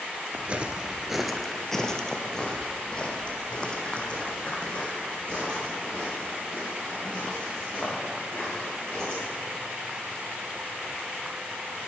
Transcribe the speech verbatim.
(no speech)